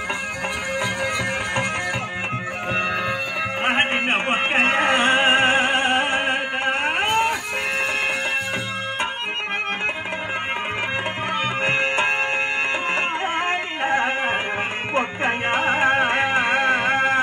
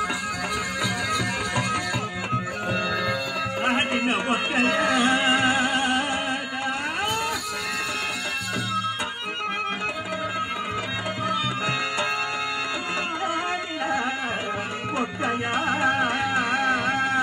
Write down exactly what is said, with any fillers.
Adina wakaya wakaya